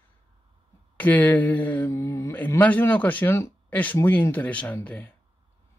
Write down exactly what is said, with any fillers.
que en más de una ocasión es muy interesante.